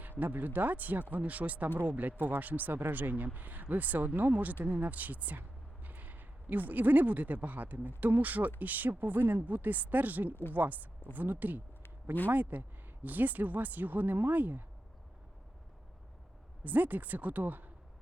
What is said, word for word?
наблюдати, як вони щось там роблять по вашим соображенням, ви все одно можете не навчитися. І ви не будете багатими, тому що іще повинен бути стержень у вас внутрі. Понімаєте? Якщо у вас його немає, знаєте, як це кото